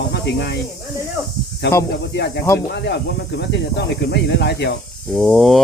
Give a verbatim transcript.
มาถึงไงเขาเขาเขามาแล้วเพราะมันขึ้นมาที่จะต้องได้ขึ้นมาอีกหลายๆเที่ยวโอ้